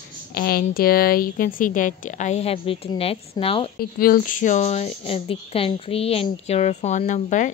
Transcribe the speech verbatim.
and uh, you can see that I have written next. Now it will show uh, the country and your phone number,